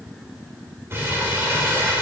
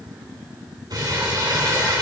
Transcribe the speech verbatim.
(no speech)